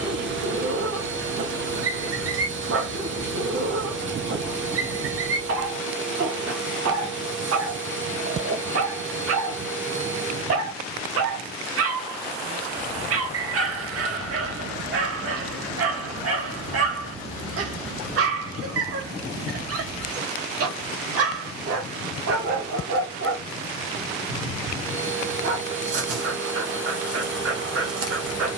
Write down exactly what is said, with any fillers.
(no speech)